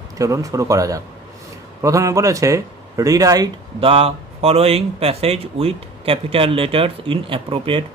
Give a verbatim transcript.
চলুন শুরু করা যাক। প্রথমে বলেছে rewrite the following passage with capital letters in appropriate